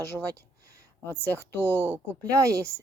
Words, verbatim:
Оце хто купляє